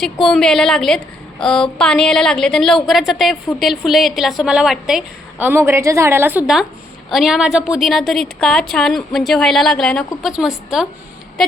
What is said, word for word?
ते कोंब यायला लागलेत, पाणी यायला लागलेत आणि लवकरच ते फुटेल, फुलं येतील असं मला वाटतंय मोगऱ्याच्या झाडाला सुद्धा. आणि हा माझा पुदिना तर इतका छान म्हणजे व्हायला लागला आहे ना, खूपच मस्त.